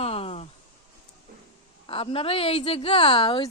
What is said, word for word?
আপনারা এই জায়গা ওই